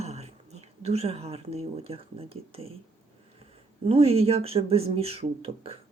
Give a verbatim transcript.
Гарні, дуже гарний одяг на дітей. Ну і як же без мішуток.